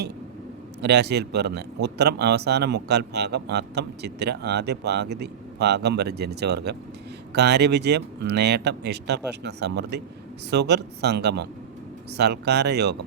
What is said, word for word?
രാശിയിൽ പിറന്ന് ഉത്തരം അവസാന മുക്കാൽ ഭാഗം, അത്തം ചിത്തിര ആദ്യ പകുതി ഭാഗം വരെ ജനിച്ചവർക്ക് കാര്യവിജയം, നേട്ടം, ഇഷ്ടഭക്ഷണ സമൃദ്ധി, സുഹൃത്ത് സംഗമം, സൽക്കാരയോഗം